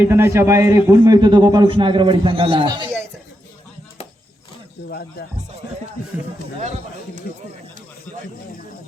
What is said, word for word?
मैदानाच्या बाहेर एक गुण मिळतो तो गोपाळकृष्ण अग्रवाडी संघाला.